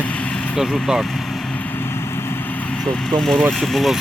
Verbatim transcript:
скажу так, що в цьому році було